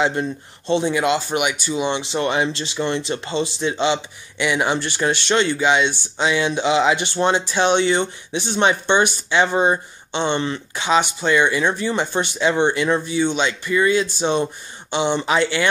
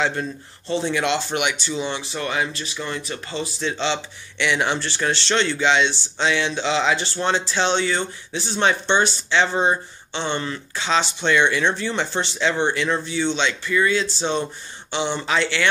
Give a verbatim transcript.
I've been holding it off for like too long, so I'm just going to post it up, and I'm just going to show you guys. And uh, I just want to tell you, this is my first ever um, cosplayer interview, my first ever interview, like, period. So um, I am